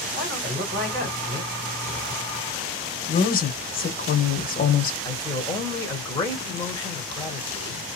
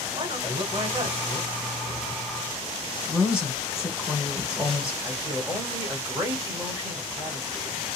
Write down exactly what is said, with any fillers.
They look like us, Rosa, said Cornelius almost. I feel only a great emotion of gratitude.